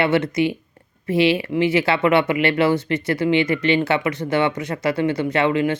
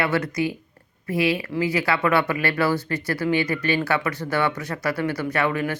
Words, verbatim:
त्यावरती हे मी जे कापड वापरलं आहे ब्लाऊज पीसचे, तुम्ही इथे प्लेन कापडसुद्धा वापरू शकता. तुम्ही तुमच्या आवडीनुसार